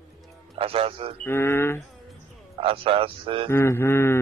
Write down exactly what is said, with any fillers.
اساس mm. اساس mhm